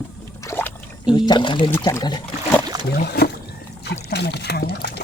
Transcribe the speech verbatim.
ดูจับกันเลยดูจับกันเลยเดี๋ยวชิดตามมาจากทางนะ